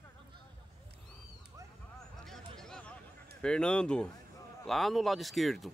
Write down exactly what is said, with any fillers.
Fernando, lá no lado esquerdo.